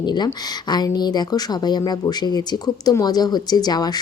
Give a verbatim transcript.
নিলাম। আর নিয়ে দেখো সবাই আমরা বসে গেছি, খুব তো মজা হচ্ছে যাওয়ার